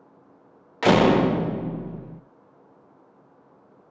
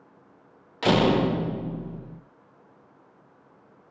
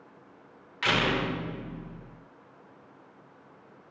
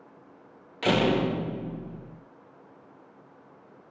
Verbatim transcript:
(no speech)